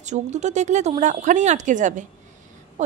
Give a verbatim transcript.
চোখ দুটো দেখলে তোমরা ওখানেই আটকে যাবে।